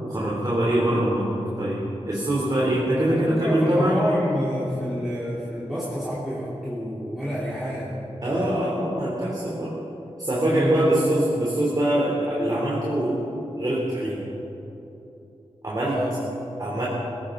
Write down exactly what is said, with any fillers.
خرجتها بقى ايه بره المطبخ. طيب الصوص بقى ايه ده كده كده كله كانوا تمام. طبعا في ال- في الباستا ساعات بيحطوا ورق ريحان. اه اه ما بتحصل برضه. بس هفاجئك بقى بالصوص بالصوص بقى اللي عملته غير الطحينة. عملت اه عملت